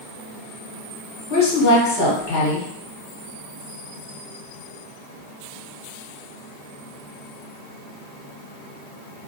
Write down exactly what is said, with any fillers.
Where's some black silk, Patty?